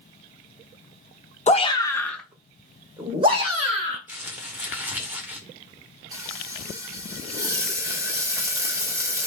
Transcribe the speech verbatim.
(no speech)